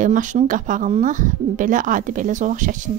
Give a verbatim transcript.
maşının qapağını belə adi belə zolaq şəklində